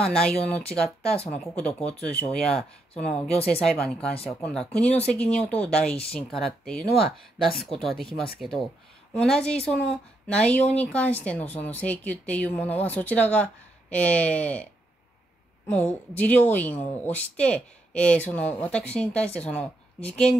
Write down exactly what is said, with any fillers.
内容の違ったその国土交通省やその行政裁判に関しては今度は国の責任を問う第一審からっていうのは出すことはできますけど、同じその内容に関してのその請求っていうものはそちらが、えー、もう受領印を押して、えー、その私に対してその事件